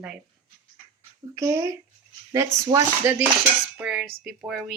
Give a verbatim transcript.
light. Okay, let's wash the dishes first before we